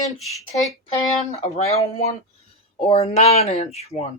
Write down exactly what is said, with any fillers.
inch cake pan, a round one, or a nine inch one.